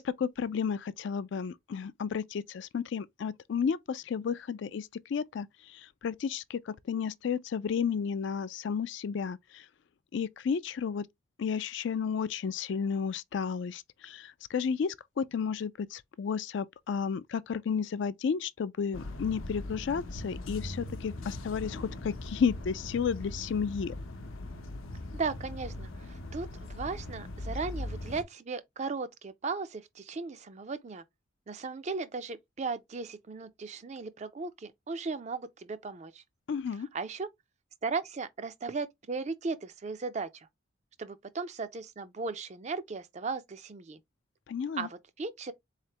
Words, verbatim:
С какой проблемой хотела бы, м, обратиться. Смотри, вот у меня после выхода из декрета практически как-то не остается времени на саму себя. И к вечеру вот я ощущаю, ну, очень сильную усталость. Скажи, есть какой-то, может быть, способ, ам, как организовать день, чтобы не перегружаться и все-таки оставались хоть какие-то силы для семьи? Да, конечно. Тут важно заранее выделять себе короткие паузы в течение самого дня. На самом деле даже пять-десять минут тишины или прогулки уже могут тебе помочь. Мгм. А еще старайся расставлять приоритеты в своих задачах, чтобы потом, соответственно, больше энергии оставалось для семьи. Поняла. А вот вечер